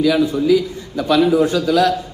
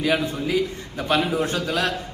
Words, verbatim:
சொல்லி இந்த பன்னெண்டு வருஷத்துல